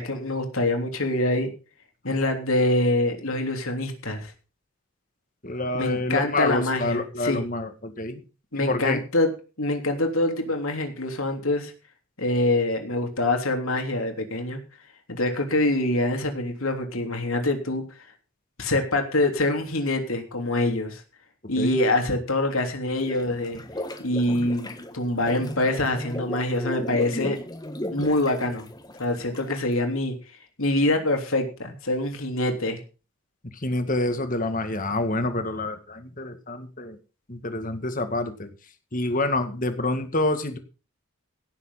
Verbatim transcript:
que me gustaría mucho vivir ahí, en las de los ilusionistas. La Me de los encanta la magos, la de, magia, lo- la de los sí. magos, ok. ¿Y Me por qué? encanta, me encanta todo el tipo de magia, incluso antes eh, me gustaba hacer magia de pequeño. Entonces creo que viviría en esa película porque imagínate tú ser parte, ser un jinete como ellos Ok. y hacer todo lo que hacen ellos de- y tumbar empresas haciendo magia. Eso me parece muy bacano. O sea, siento que sería mi, mi vida perfecta, ser un jinete. Un jinete de esos de la magia. Ah, bueno, pero la verdad interesante, interesante esa parte. Y bueno, de pronto, si tú